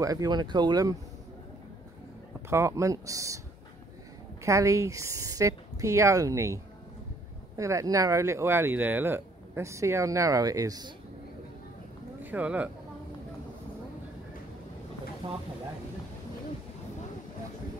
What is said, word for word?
whatever you want to call them, apartments. Calle Scipione. Look at that narrow little alley there, look. Let's see how narrow it is. Sure, look.